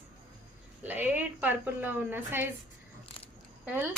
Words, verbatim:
light పర్పుల్లో ఉన్న size L